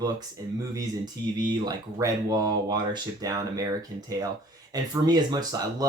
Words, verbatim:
books and movies and T V like Redwall, Watership Down, American Tail. And for me, as much as I love